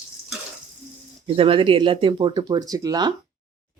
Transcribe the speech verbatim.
இதை மாதிரி எல்லாத்தையும் போட்டு பொரிச்சுக்கலாம்.